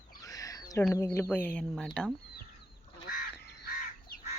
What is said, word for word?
రెండు మిగిలిపోయాయి అన్నమాట.